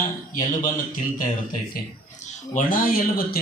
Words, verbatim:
ಎಲುಬನ್ನು ತಿಂತಾ ಇರ್ತೈತೆ. ಒಣ ಎಲುಬು